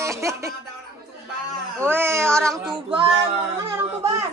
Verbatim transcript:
Weh, orang Tuban. Mana orang Tuban?